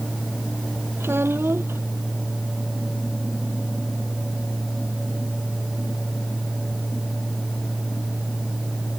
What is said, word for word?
Mommy?